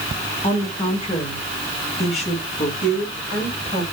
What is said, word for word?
On the contrary, he should fulfill and